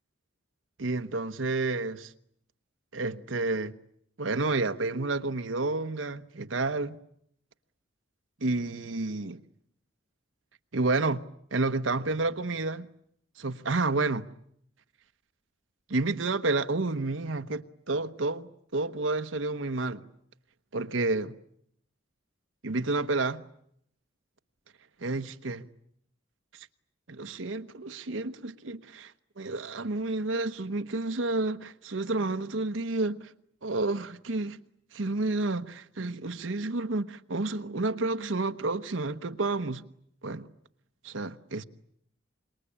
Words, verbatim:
Y entonces, este, bueno, ya pedimos la comidonga, ¿qué tal? Y, y bueno, en lo que estábamos pidiendo la comida, Sof- ah, bueno, yo invité a una pelada, uy, mija, es que todo, todo, todo pudo haber salido muy mal, porque yo invité a una pelada, es que, lo siento, lo siento, es que no me da, no me da, estoy muy cansada, estuve trabajando todo el día, oh, es que, que no me da, eh, ustedes disculpen, vamos a una próxima, una próxima, después vamos. Bueno, o sea, es